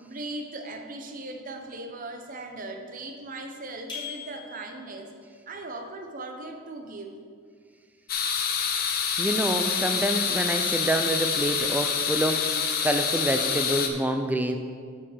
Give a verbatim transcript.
breathe, appreciate the flavors, and uh, treat myself with the kindness I often forget to give. You know, sometimes when I sit down with a plate of full of colorful vegetables, warm grain,